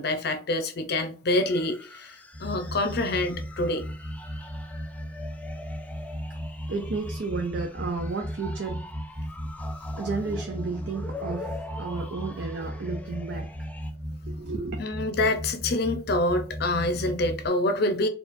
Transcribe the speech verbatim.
by factors we can barely uh, comprehend today. It makes you wonder uh, what future generation will think of our own era looking back. Mm, that's a chilling thought, uh, isn't it? Uh, what will be